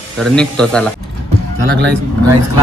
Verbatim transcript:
तर निघतो चला चला गाईस गाईस